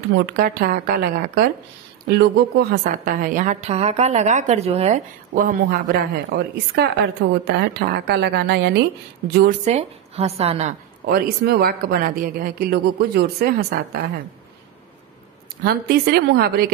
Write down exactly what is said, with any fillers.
मोटका ठहाका लगाकर लोगों को हंसाता है। यहाँ ठहाका लगाकर जो है वह मुहावरा है और इसका अर्थ होता है ठहाका लगाना यानी जोर से हंसाना, और इसमें वाक्य बना दिया गया है कि लोगों को जोर से हंसाता है। हम तीसरे मुहावरे के